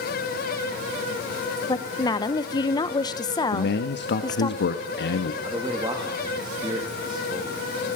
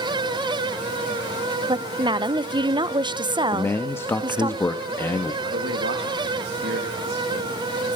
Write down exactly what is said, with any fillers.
But, madam, if you do not wish to sell... The man stopped his work and...